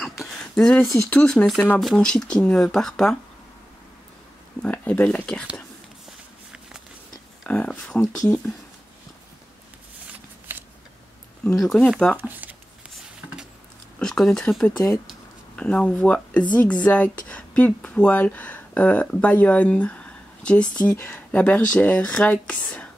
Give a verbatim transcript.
Désolée si je tousse, mais c'est ma bronchite qui ne part pas. Voilà, elle est belle la carte. Euh, Frankie. Je connais pas. Je connaîtrais peut-être. Là on voit Zigzag, Pile Poil, euh, Bayonne, Jessie, La Bergère, Rex,